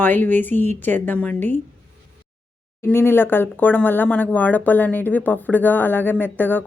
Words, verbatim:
Oil వేసి heat చేద్దామండి. పిండిని ఇలా కలుపుకోవడం వల్ల మనకు వాడపళ్ళు అనేటివి పఫ్డ్గా అలాగే మెత్తగా